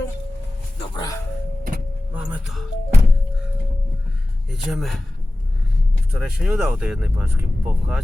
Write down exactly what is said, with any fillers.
Dobra, mamy to. Jedziemy. Wczoraj się nie udało tej jednej paczki popchać.